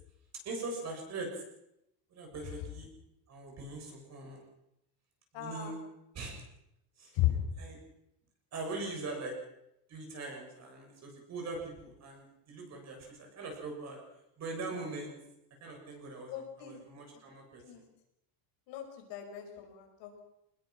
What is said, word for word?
Insult slash threat. Ó dàgbà ẹ fẹ́ kí àwọn obìnrin sunkún ọmọ. You like I only use that like three times, and it was the older people, and the look on their face, I kind of felt bad. But in that moment, I kind of thank God I was, a, I was a much calmer person. Not to digress from our talk.